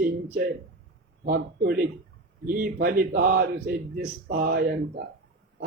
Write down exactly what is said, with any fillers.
చించే భక్తుడికి ఈ ఫలితాలు సిద్ధిస్తాయంట.